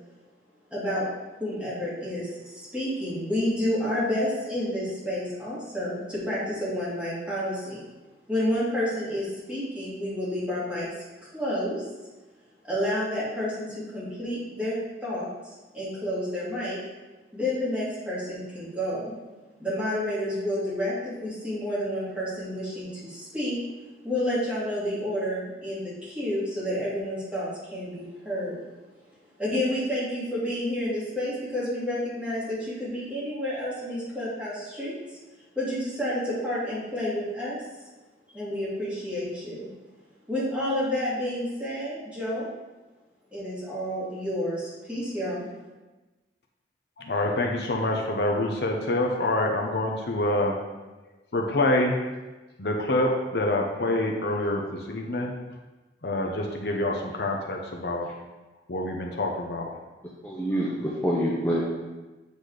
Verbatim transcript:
about whomever is speaking. We do our best in this space also to practice a one mic policy. When one person is speaking, we will leave our mics closed, allow that person to complete their thoughts and close their mic, then the next person can go. The moderators will direct if we see more than one person wishing to speak. We'll let y'all know the order in the queue so that everyone's thoughts can be heard. Again, we thank you for being here in this space because we recognize that you could be anywhere else in these clubhouse streets, but you decided to park and play with us, and we appreciate you. With all of that being said, Joe, it is all yours. Peace, y'all. All right, thank you so much for that reset, Tiff. All right, I'm going to uh, replay the clip that I played earlier this evening, uh, just to give y'all some context about what we've been talking about. Before you, before you play,